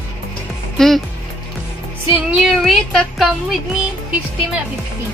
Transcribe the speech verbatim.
Hmm. Senorita, come with me. fifty man, fifty.